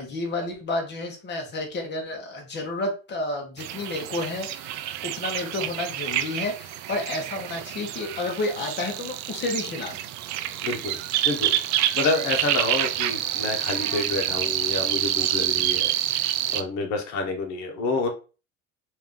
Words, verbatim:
ये वाली बात जो है इसमें ऐसा है कि अगर अ, ज़रूरत अ, जितनी मेरे को है उतना मेरे पे होना ज़रूरी है और ऐसा होना चाहिए कि अगर कोई आता है तो मैं उसे भी खिला दूँ। बिल्कुल, बिल्कुल। मतलब ऐसा ना हो कि मैं खाली पेट बैठा हूँ या मुझे भूख लग रही है और मेरे पास खाने को नहीं है। वो